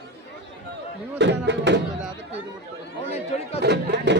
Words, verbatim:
ನೀವು ಚಾನಲ್ ನೋಡ್ತಿಲ್ಲ ಅದಕ್ಕೆ ಇದು ಮಾಡ್ತಾರೆ ಅವನೇ ಚಳಿ ಕಾಸು